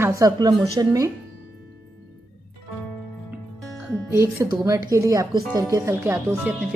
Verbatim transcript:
circular motion में एक से दो मिनट के लिए आपको इस तरीके से हल्के हाथों से अपने